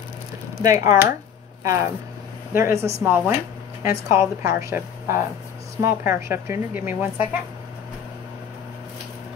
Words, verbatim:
They are, um, there is a small one, and it's called the Power Chef, uh, Small Power Chef Junior. Give me one second.